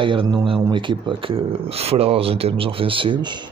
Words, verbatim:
Bayern não é uma equipa que feroz em termos ofensivos.